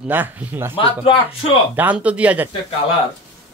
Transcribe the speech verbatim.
না মাত্র আটশো দাম তো দিয়া যাচ্ছে কালার